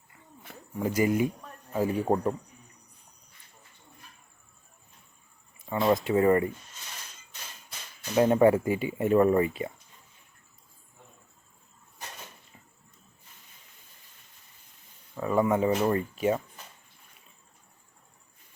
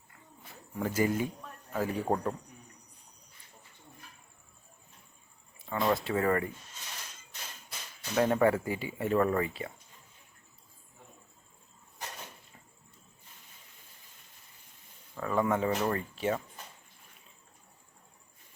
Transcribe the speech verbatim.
നമ്മൾ ജെല്ലി അതിലേക്ക് കൊട്ടും. ആണ് ഫസ്റ്റ് പരിപാടി. എന്നിട്ട് അതിനെ പരത്തിയിട്ട് അതിൽ വെള്ളം ഒഴിക്കുക. വെള്ളം നല്ലപോലെ ഒഴിക്കുക.